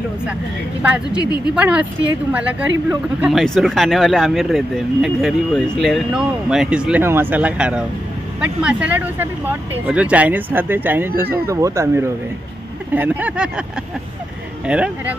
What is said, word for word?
डोसा की बाजूची दीदी पण हंसती है तुम्हाला गरीब लोग मैसूर खाने वाले अमीर रहते हैं, मैं गरीब हूँ इसलिए no. मैं इसलिए मैं मसाला खा रहा हूँ। बट मसाला डोसा भी बहुत टेस्टी। और जो चाइनीज खाते हैं चाइनीज डोसा वो तो बहुत अमीर हो गए है ना है ना।